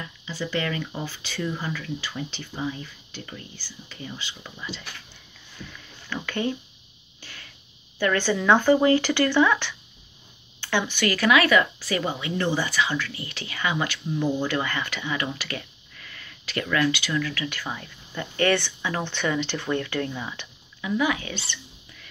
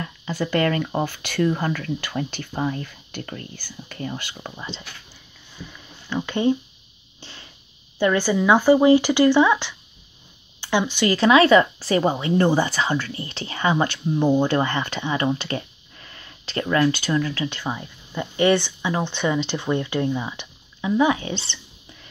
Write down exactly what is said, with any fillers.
as a bearing of two hundred twenty-five degrees. Okay, I'll scribble that in. Okay, there is another way to do that. Um, so you can either say, well, we know that's one hundred eighty. How much more do I have to add on to get to get round to two hundred twenty-five? There is an alternative way of doing that, and that is